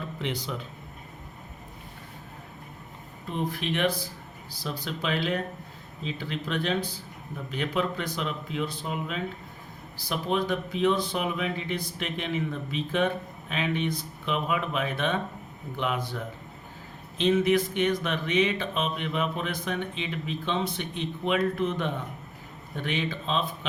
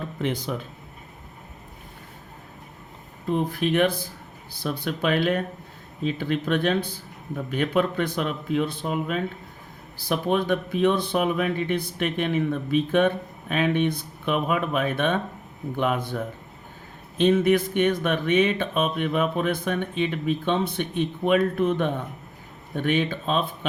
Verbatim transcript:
Pressure. Two figures, सबसे पहले it represents the vapour pressure of pure solvent. Suppose the pure solvent it is taken in the beaker and is covered by the glass jar. In this case the rate of evaporation it becomes equal to the rate of